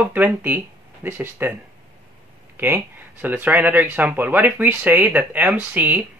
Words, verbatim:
of twenty, this is ten. Okay, so let's try another example. What if we say that M C